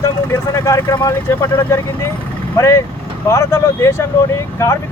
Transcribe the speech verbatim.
నిరసన కార్యక్రమాలను చేపట్టడం జరిగింది. మరి భారతలో దేశంలోని కార్మిక